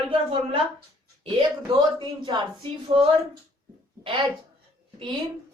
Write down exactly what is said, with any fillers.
formula एक दो तीन चार सी फोर एच तीन